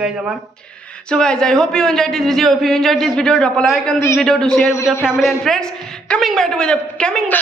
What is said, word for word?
guys aman. So guys, I hope you enjoyed this video. If you enjoyed this video, drop a like on this video to share with your family and friends. Coming back with a coming back